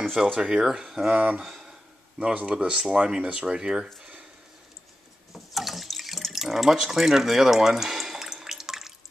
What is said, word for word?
filter here. Um, notice a little bit of sliminess right here. Uh, much cleaner than the other one.